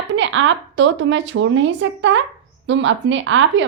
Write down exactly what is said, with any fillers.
अपने आप तो तुम्हें छोड़ नहीं सकता, तुम अपने आप ही